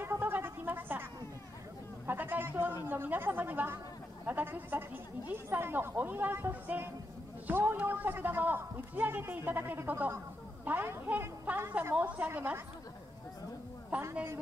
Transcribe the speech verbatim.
ことができました。片貝町民の皆様には、私たちにじゅっさいのお祝いとして小四尺玉を打ち上げていただけること、大変感謝申し上げます。さんねんぶり